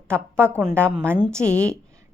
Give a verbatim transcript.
తప్పకుండా మంచి